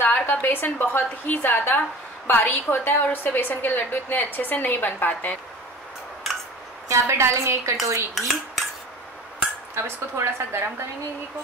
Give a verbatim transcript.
बाजार का बेसन बहुत ही ज़्यादा बारीक होता है और उससे बेसन के लड्डू इतने अच्छे से नहीं बन पाते हैं। यहाँ पे डालेंगे एक कटोरी घी। अब इसको थोड़ा सा गर्म करेंगे घी को।